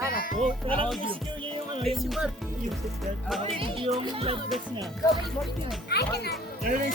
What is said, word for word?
Oh, walang isigaw niya yung ano, si Martin. Martin, yung blood test niya.